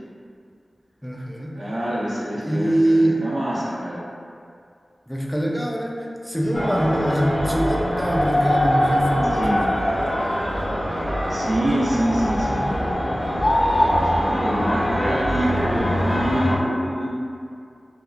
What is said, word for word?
Aham. Cara, vai ser, vai ficar, vai ficar, vai E ficar massa, cara. vai ficar legal, né? Você viu, mano? A gente tava brincando no FIFA ontem. Sim, sim, sim, sim. Fica maneiro, né, cara? E, pô, e